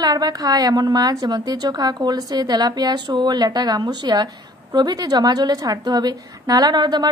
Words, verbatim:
Larva খায় এমন মাছ যেমন তেচোখা, খোলসে, তেলাপিয়া, শোল, ল্যাটা, গামুসিয়া প্রভৃতি জমা জলে ছাড়তে হবে। নালা নর্দমার